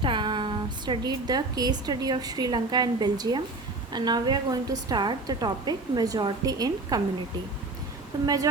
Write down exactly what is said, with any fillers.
uh, studied the case study of Sri Lanka and Belgium, and now we are going to start the topic majority in community. So majority